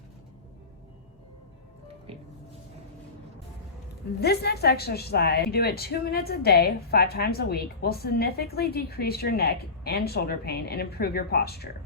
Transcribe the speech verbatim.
This next exercise, you do it two minutes a day, five times a week, will significantly decrease your neck and shoulder pain and improve your posture.